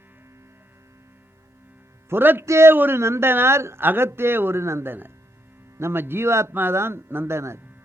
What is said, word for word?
புறத்தே ஒரு நந்தனார், அகத்தே ஒரு நந்தனார். நம்ம ஜீவாத்மா தான் நந்தனார்.